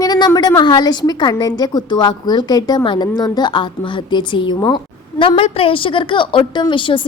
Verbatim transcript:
ഇങ്ങനെ നമ്മുടെ മഹാലക്ഷ്മി കണ്ണന്റെ കുത്തുവാക്കുകൾ കേട്ട് മനം നൊന്ത് ആത്മഹത്യ ചെയ്യുമോ? നമ്മൾ പ്രേക്ഷകർക്ക് ഒട്ടും വിശ്വസി